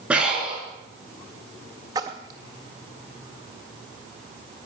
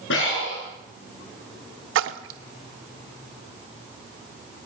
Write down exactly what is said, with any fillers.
(no speech)